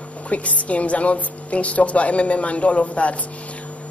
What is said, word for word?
quick schemes and all things she talks about M M M and all of that.